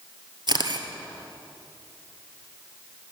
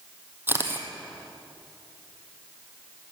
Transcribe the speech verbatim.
(no speech)